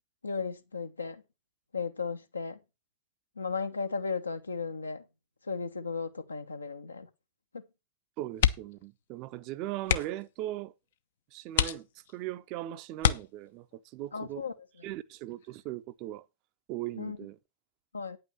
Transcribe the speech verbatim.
料理しといて、冷凍して、まあ、毎回食べると飽きるんで、数日後とかに食べるみたいな。そうですよね。でもなんか自分はあんま冷凍しない、作り置きあんましないので、なんかつどつど家で仕事することが多いので、うん、はい。